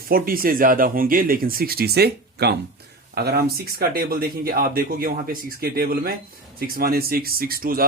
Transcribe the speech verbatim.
चालीस से ज्यादा होंगे लेकिन साठ से कम। अगर हम सिक्स का टेबल देखेंगे, आप देखोगे वहां पे सिक्स के टेबल में six one is six, six to